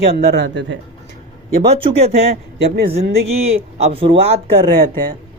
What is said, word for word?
के अंदर रहते थे। ये बच चुके थे कि अपनी ज़िंदगी अब शुरुआत कर रहे थे।